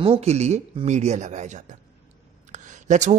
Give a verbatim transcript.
मुंह के लिए मीडिया लगाया जाता है। Let's move